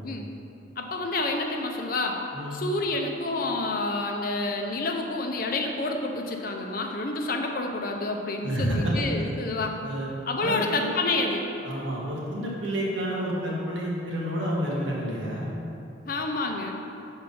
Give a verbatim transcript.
ம். அப்ப வந்து அவ என்ன தெரியுமா சொல்லுவா? ம். சூரியனுக்கும் அந்த நிலவுக்கும் வந்து இடையில கோடு போட்டு வச்சிருக்காங்கம்மா. ரெண்டும் சண்டை போடக்கூடாது அப்படின்னு சொல்லிட்டு சொல்லுவா. அ அவளோட கற்பனை அது. ஆமா. ஒரு சின்ன பிள்ளைக்கான ஒரு கற்பனை திறனோட அவங்க இருக்கிறாங்க இல்லையா? ஆமாங்க.